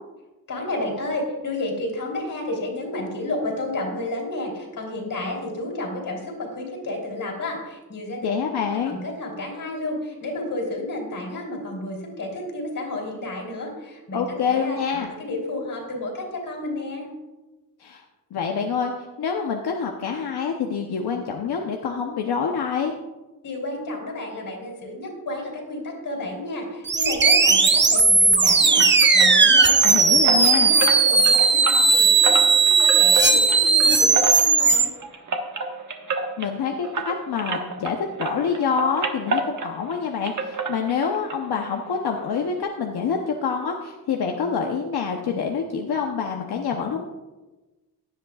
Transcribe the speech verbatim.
Có nè bạn ơi, nuôi dạy truyền thống đó ha thì sẽ nhấn mạnh kỷ luật và tôn trọng người lớn nè, còn hiện đại thì chú trọng cái cảm xúc và khuyến khích trẻ tự lập á. Nhiều gia đình Vậy hả bạn? còn kết hợp cả hai luôn để mà vừa giữ nền tảng á, mà còn vừa giúp trẻ thích nghi với xã hội hiện đại nữa. Bạn có OK thể luôn à, chọn nha. cái điểm phù hợp từ mỗi cách cho con mình nè. Vậy bạn ơi, nếu mà mình kết hợp cả hai á, thì điều gì quan trọng nhất để con không bị rối đây? Điều quan trọng đó bạn là bạn nên giữ nhất quán ở các nguyên tắc cơ bản nha, như là giới hạn và cách thể hiện tình cảm nè. Bạn cũng nên Mình tạo hiểu cái rồi không gian nha. cho cùng với các linh hoạt nữa nha, giúp cho trẻ vừa thích nghi mà vừa cảm thấy an toàn. Mình thấy cái cách mà giải thích rõ lý do á, thì mình thấy cũng ổn á nha bạn. Mà nếu á, ông bà không có đồng ý với cách mình giải thích cho con á, thì bạn có gợi ý nào cho để nói chuyện với ông bà mà cả nhà vẫn